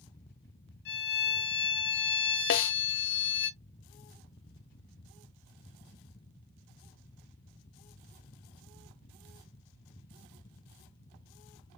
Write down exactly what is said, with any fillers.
(no speech)